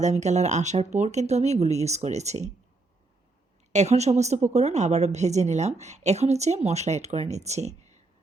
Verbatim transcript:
বাদামি কালার আসার পর কিন্তু আমি এগুলো ইউজ করেছি। এখন সমস্ত উপকরণ আবারও ভেজে নিলাম। এখন হচ্ছে মশলা অ্যাড করে নিচ্ছি।